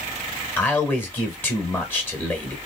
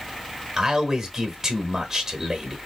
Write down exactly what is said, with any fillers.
I always give too much to ladies.